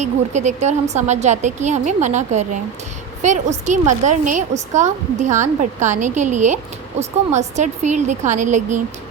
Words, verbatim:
घूर के देखते और हम समझ जाते कि हमें मना कर रहे हैं। फिर उसकी मदर ने उसका ध्यान भटकाने के लिए उसको मस्टर्ड फील्ड दिखाने लगी